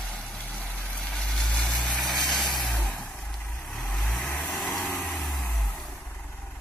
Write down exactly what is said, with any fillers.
(no speech)